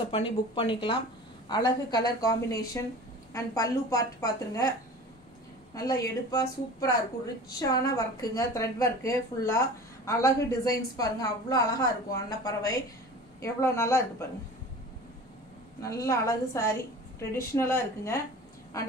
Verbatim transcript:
பண்ணி புக் பண்ணிக்கலாம். அழகு கலர் காம்பினேஷன் அண்ட் பல்லு பார்ட் பார்த்துருங்க. நல்லா எடுப்பாக சூப்பராக இருக்கும். ரிச்சான ஒர்க்குங்க, த்ரெட் ஒர்க்கு ஃபுல்லாக. அழகு டிசைன்ஸ் பாருங்கள், அவ்வளோ அழகாக இருக்கும். அன்னப்பறவை எவ்வளோ நல்லா இருக்குது பாருங்கள். நல்ல அழகு சாரீ, ட்ரெடிஷ்னலாக இருக்குங்க.